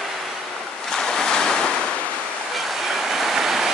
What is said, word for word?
(no speech)